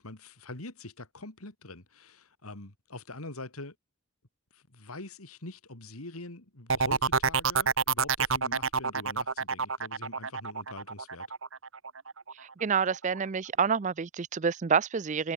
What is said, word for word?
man verliert sich da komplett drin. Ähm, auf der anderen Seite weiß ich nicht, ob Serien heutzutage überhaupt dafür gemacht werden, darüber nachzudenken. Ich glaube, sie haben einfach nur einen Unterhaltungswert. Genau, das wäre nämlich auch noch mal wichtig zu wissen, was für Serien